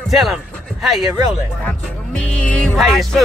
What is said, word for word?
Tell them how you rolling. How you smooth.